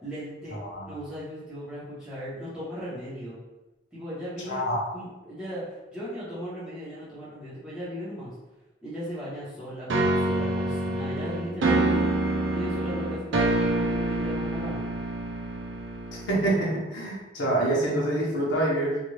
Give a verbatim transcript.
lente, no Ah, usa dispositivo para escuchar, no toma remedio. Tipo, ella vive, ah, con- ella, yo ni no tomo remedio, ella no toma remedio, tipo, ella vive nomás. Y ella se baña sola, come sola, cocina, ella literalmente vive sola en la casa y vive de manera. cha, y haciéndose disfruta vivir.